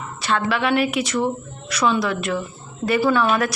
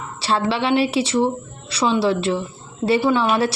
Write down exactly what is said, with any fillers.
ছাদ বাগানের কিছু সৌন্দর্য। দেখুন আমাদের